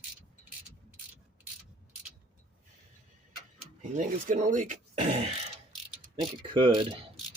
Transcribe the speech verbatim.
You think it's gonna leak? I think it could.